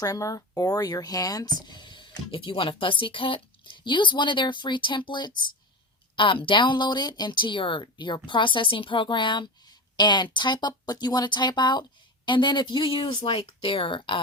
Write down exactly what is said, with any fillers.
primer or your hands. If you want a fussy cut, use one of their free templates, um, download it into your, your processing program and type up what you want to type out. And then if you use like their uh,